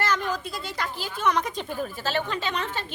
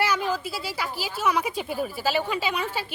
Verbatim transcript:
আমি ওর দিকে যেই তাকিয়েছি ও আমাকে চেপে ধরেছে, তাহলে ওখানটায় মানুষটা